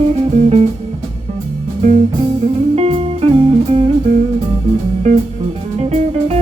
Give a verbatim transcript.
(no speech)